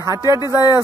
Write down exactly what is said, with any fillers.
হাঁটি হাঁটি যাই